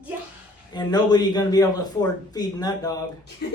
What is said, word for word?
Yeah. And nobody gonna be able to afford feeding that dog.